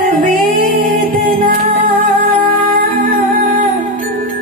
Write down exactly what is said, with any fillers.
वेदना